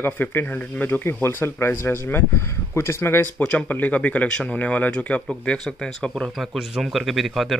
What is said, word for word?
Fifteen hundred में, जो कि होलसेल प्राइस रेंज में। कुछ इसमें गाइस पोचमपल्ली का भी कलेक्शन होने वाला है, जो कि आप लोग देख सकते हैं। इसका पूरा मैं कुछ जूम करके भी दिखा दे रहा हूँ।